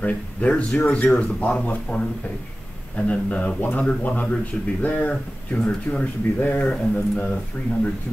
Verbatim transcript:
right? There's zero, zero is the bottom left corner of the page. And then uh, one hundred, one hundred should be there, two hundred, two hundred should be there, and then uh, three hundred, two hundred